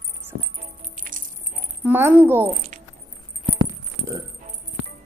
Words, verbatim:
Mango.